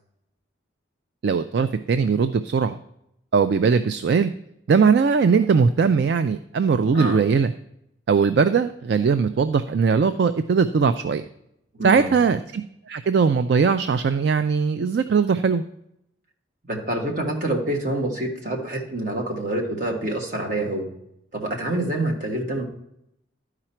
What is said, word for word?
لو الطرف التاني بيرد بسرعة أو بيبادر بالسؤال، ده معناه إن أنت مهتم يعني. أما الردود القليلة أو الباردة غالبا بتوضح إن العلاقة ابتدت تضعف شوية. ساعتها سيب مساحة كده وما تضيعش عشان يعني الذكرى تفضل حلوة. بس على فكرة حتى لو في اهتمام بسيط ساعات باحس إن العلاقة اتغيرت وده بيأثر عليا أوي. طب أتعامل إزاي مع التغيير ده